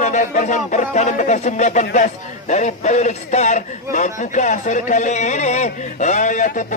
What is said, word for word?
Bertahan berkasih delapan belas dari Biolik Star. Mampukah sore kali ini? Ayat